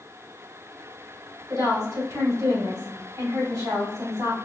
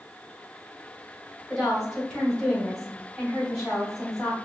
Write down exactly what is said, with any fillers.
The dolls took turns doing this, and heard Michelle sing softly.